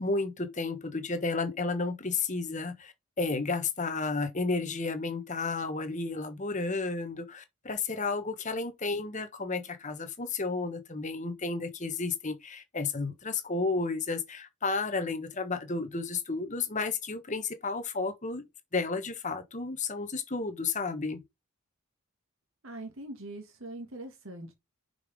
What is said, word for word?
muito tempo do dia dela, ela não precisa, eh, gastar energia mental ali elaborando, para ser algo que ela entenda como é que a casa funciona também, entenda que existem essas outras coisas, para além do traba do dos estudos, mas que o principal foco dela de fato são os estudos, sabe? Ah, entendi, isso é interessante.